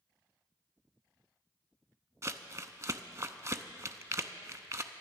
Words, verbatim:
(no speech)